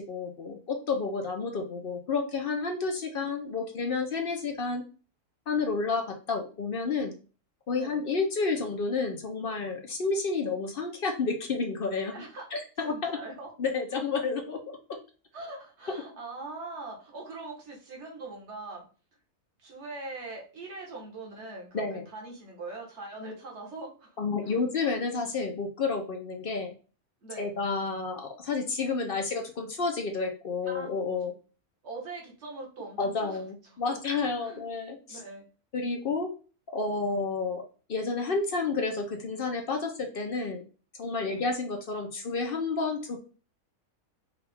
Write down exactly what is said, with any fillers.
뭐 뭐 꽃도 보고 나무도 보고 그렇게 한 한두 시간 뭐 길면 세네 시간 산을 올라갔다 오면은 거의 한 일 주일 정도는 정말 심신이 너무 상쾌한 느낌인 거예요. 진짜요? 네 정말로. 아. 어 그럼 혹시 지금도 뭔가 주에 일 회 정도는 그렇게 네네. 다니시는 거예요, 자연을 찾아서? 아 요즘에는 사실 못 그러고 있는 게 네. 제가 어 사실 지금은 날씨가 쪼끔 추워지기도 했고 아. 어어. 어제 기점으로 또 엄청 맞아요. 추워졌죠. 맞아요. 네. 네. 그리고 어 예전에 한참 그래서 그 등산에 빠졌을 때는 정말 네. 얘기하신 것처럼 주에 한 번 두